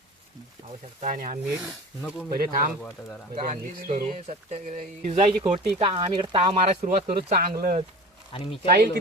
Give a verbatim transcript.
पाहू शकता. आणि आम्ही नको पहिले थांब मिक्स करू. शिजायची खोटी का आम्ही इकडे ताव मारायला सुरुवात करू चांगलं. आणि मी